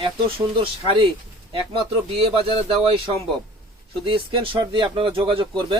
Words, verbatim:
এত সুন্দর শাড়ি একমাত্র বিয়ে বাজারে দেওয়াই সম্ভব। শুধু স্ক্রিনশট দিয়ে আপনারা যোগাযোগ করবেন।